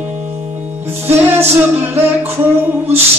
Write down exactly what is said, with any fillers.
There's a black rose